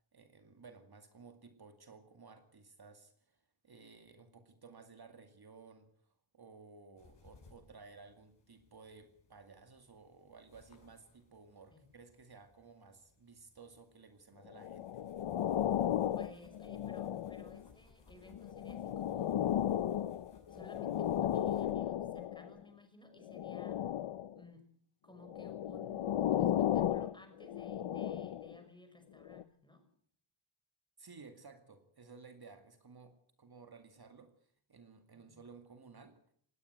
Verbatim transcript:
eh, bueno, más como tipo show, como artistas eh, un poquito más de la región o, o- o traer algún tipo de payasos o algo así más tipo humor? ¿Qué crees que sea como más vistoso, que le guste más a la gente? Pues, eh, pero, pero ese evento sería así como solamente familia y amigos cercanos, me imagino, y sería mm, como que un, un espectáculo antes de, de, de abrir el restaurante, ¿no? Sí, exacto. Esa es la idea. Es como, como realizarlo en, en un salón comunal